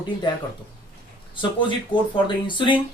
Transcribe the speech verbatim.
Protein तयार करतो. Suppose it code for the insulin